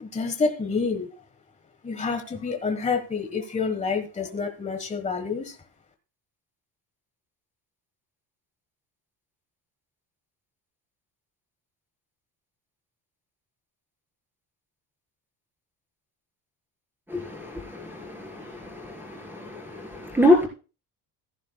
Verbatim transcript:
Does that mean you have to be unhappy if your life does not match your values? Not